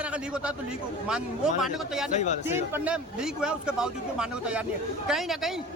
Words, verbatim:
leak होता है तो लीक मान वो मानने को तैयार नहीं, मानने को तैयार नहीं है, कहीं ना कहीं